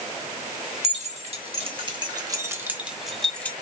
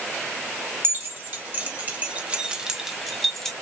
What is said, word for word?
(no speech)